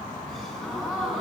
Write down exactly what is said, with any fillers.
(no speech)